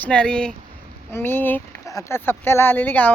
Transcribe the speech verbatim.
मी आता सप्त्याला आलेली गाव